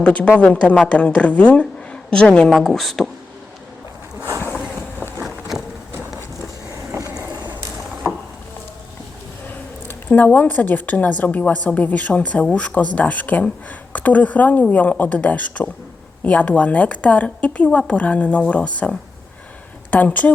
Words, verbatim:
Być bowiem tematem drwin, że nie ma gustu. Na łące dziewczyna zrobiła sobie wiszące łóżko z daszkiem, który chronił ją od deszczu. Jadła nektar i piła poranną rosę. Tańczyła